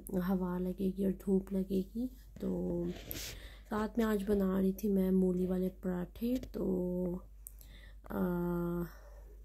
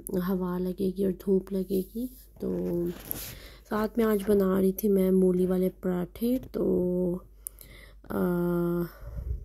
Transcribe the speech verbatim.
हवा लगेगी और धूप लगेगी। तो साथ में आज बना रही थी मैं मूली वाले पराठे। तो आ,